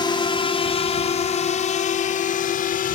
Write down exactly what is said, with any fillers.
(no speech)